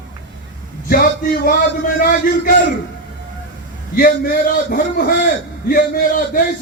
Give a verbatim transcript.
जातिवाद में ना गिरकर ये मेरा धर्म है, ये मेरा देश